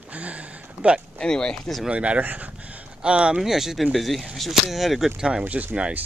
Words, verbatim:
But anyway, it doesn't really matter. Um, yeah, she's been busy. She had a good time, which is nice.